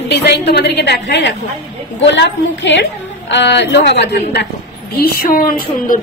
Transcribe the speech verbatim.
design তোমাদেরকে দেখাই, দেখো গোলাপ মুখের লোহা বাঁধানো, দেখো ভীষণ সুন্দর